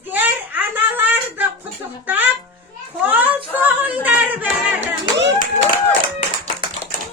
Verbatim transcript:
Gel analar da kutuktap kol soğun der be.